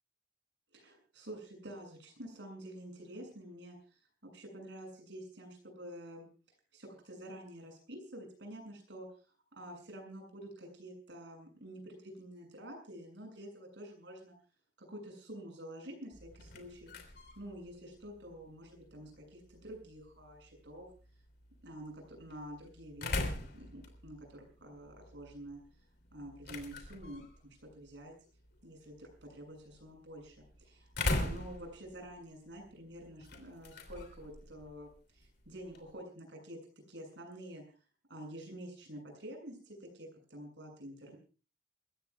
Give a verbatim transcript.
Слушай, да, звучит на самом деле интересно. Мне вообще понравилась идея с тем, чтобы все как-то заранее расписывать. Понятно, что все равно будут какие-то непредвиденные траты, но для этого тоже можно какую-то сумму заложить на всякий случай. Ну, если что, то, может быть, там из каких-то других а, счетов, а, на, кото- на другие вещи, м, на которых а, отложены а, определенные суммы, там что-то взять, если вдруг потребуется сумма больше. Но вообще заранее знать примерно, ш- э, сколько вот э, денег уходит на какие-то такие основные а, ежемесячные потребности, такие как там оплата интернета,